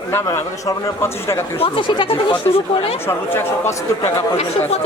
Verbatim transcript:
না ম্যাম, আমাদের সর্বনিম্ন পঁচাশি টাকা থেকে পঁচাশি টাকা থেকে শুরু করে সর্বোচ্চ একশো পঁচাত্তর টাকা পর্যন্ত।